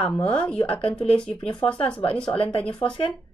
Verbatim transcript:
Pertama, you akan tulis you punya force lah. Sebab ni soalan tanya force kan.